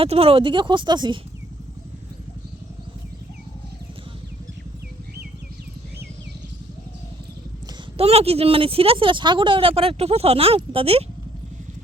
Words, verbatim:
তোমার ওদিকে খুঁজতেছি। তোমরা কি মানে ছিঁড়া ছিঁড়া শাক ওটা ব্যাপারে একটু কোথাও না দাদি?